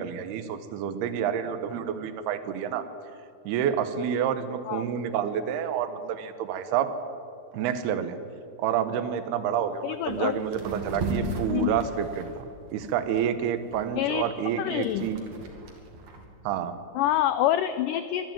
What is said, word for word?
लिया, यही सोचते सोचते कि यार ये जो डब्ल्यू डब्ल्यू ई में फाइट हो रही है ना, ये असली है और इसमें हाँ खून वून निकाल देते हैं, और मतलब ये तो भाई साहब नेक्स्ट लेवल है। और अब जब मैं इतना बड़ा हो गया हूँ सही ना, तब बात है। जाके मुझे पता चला कि ये पूरा स्क्रिप्टेड था, इसका एक एक पंच और एक एक बिल्कुल। चीज। हाँ हाँ, और ये चीज